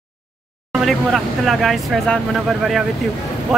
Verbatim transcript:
अस्सलाम वालेकुम वरहमतुल्लाह गाइस, फैज़ान मुनव्वर वरिया विद यू।